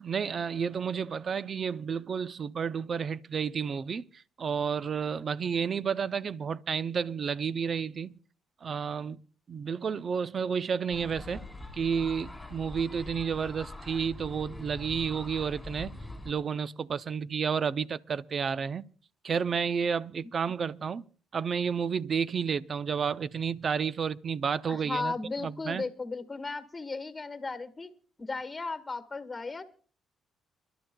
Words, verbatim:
नहीं, अ, ये तो मुझे पता है कि ये बिल्कुल सुपर डुपर हिट गई थी मूवी। और अ, बाकी ये नहीं पता था कि बहुत टाइम तक लगी भी रही थी। अम, बिल्कुल, वो उसमें कोई शक नहीं है वैसे कि मूवी तो इतनी ज़बरदस्त थी तो वो लगी ही होगी, और इतने लोगों ने उसको पसंद किया और अभी तक करते आ रहे हैं। खैर, मैं ये अब एक काम करता हूँ, अब मैं ये मूवी देख ही लेता हूँ। जब आप इतनी तारीफ और इतनी बात हो गई है ना, हाँ तो अब बिल्कुल, मैं। देखो बिल्कुल मैं आपसे यही कहने जा रही थी, जाइए आप वापस जाइए।